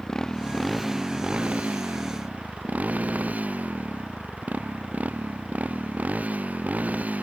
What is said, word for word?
(no speech)